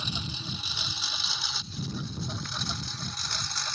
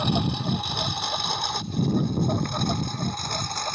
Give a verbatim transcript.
(no speech)